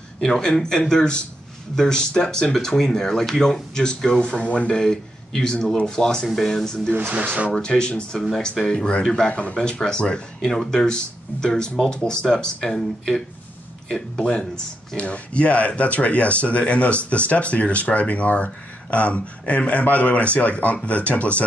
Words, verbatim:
You know, and, and there's there's steps in between there. Like, you don't just go from one day using the little flossing bands and doing some external rotations to the next day right. you're back on the bench press. Right. You know, there's there's multiple steps, and it it blends, you know. Yeah, that's right. Yeah, so the, and those the steps that you're describing are um and and by the way, when I say like on the template says